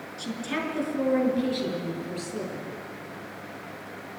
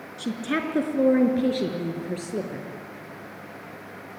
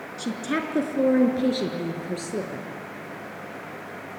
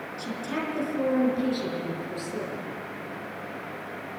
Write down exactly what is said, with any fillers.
She tapped the floor impatiently with her slipper.